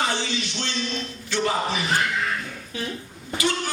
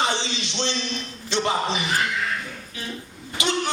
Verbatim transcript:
Marie lui joigne, il pas pour lui. Tout